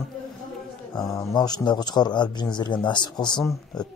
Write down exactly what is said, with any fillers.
Мына ушундай кочкор ар бириңиздерге насип кылсын.